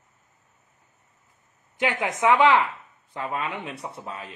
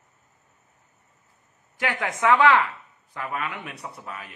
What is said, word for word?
ចេះតែសាវ៉ាសាវ៉ានឹងមិនសុខសប្បាយទេ